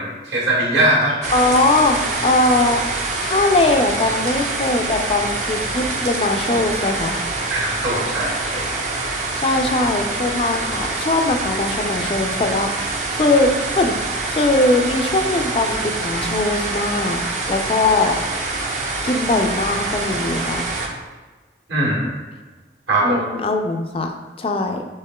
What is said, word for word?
เคซาดิญ่าอ๋อเอ่อข้าวเลวตอนไม่เคยแต่ตอนกินที่เดอะมาร์โชใช่ไหมคะตัวใช่ใช่ใช่เคยทานค่ะชอบนะคะมาร์โชมาร์โชแต่ว่าคือเหมือนคือมีช่วงหนึ่งตอนกินมาร์โชมากแล้วก็กินบ่อยมากก็มีค่ะอืมครับอืมเอาหมูค่ะใช่